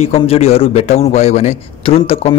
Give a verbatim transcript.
कमजोरीहरू भेट्टाउनु भयो भने तुरुन्त कमेन्ट